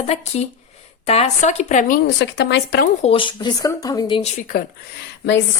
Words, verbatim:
daqui, tá? Só que pra mim, isso aqui tá mais pra um roxo, por isso que eu não tava identificando. Mas isso